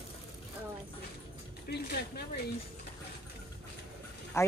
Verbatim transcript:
Oh, I see. Brings back memories.